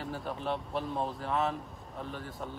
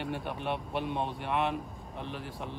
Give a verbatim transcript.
अपने तखलक वल मौज़िआन अल्लज़ी